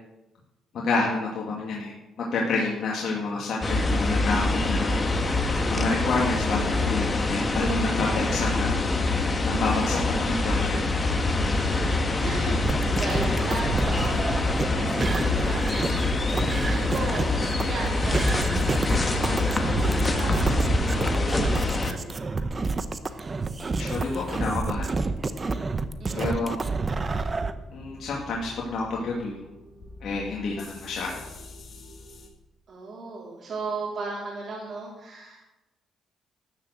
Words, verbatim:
Mag-aano na po kami niyan, eh, magpe-prelims na. So, yung mga subject na mga mga requirements bago mag-prelims, talagang nagpapa-exam na, nababagsak na ng project. Actually po, kinakabahan. Pero, hmm, sometimes 'pag nakapag-review, eh, hindi naman masyado. Oh, so parang ano lang 'no?